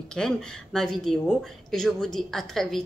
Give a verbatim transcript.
ma vidéo et je vous dis à très vite